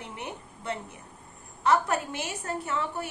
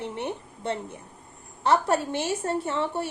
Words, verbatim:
में बन गया। अब परिमेय संख्याओं को